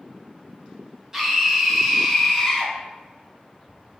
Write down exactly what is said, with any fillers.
(no speech)